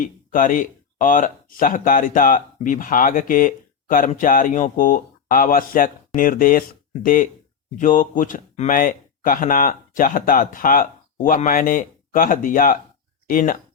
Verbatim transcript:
करे और सहकारिता विभाग के कर्मचारियों को आवश्यक निर्देश दे। जो कुछ मैं कहना चाहता था वह मैंने कह दिया। इन